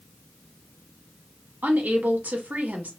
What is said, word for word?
unable to free himself.